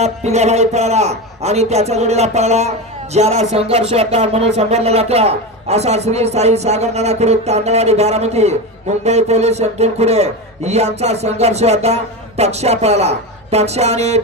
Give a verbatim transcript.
पिंगाला पळाला आणि त्याच्या जोडीला पळाला ज्याला संघर्ष होता म्हणून संबोधलं जातं असा श्री साई सागर नाना खुरे तांदळवाडी बारामती मुंबई पोलीस यंत्रण खुरे यांचा संघर्ष होता. पक्षा पळाला पक्षा आणि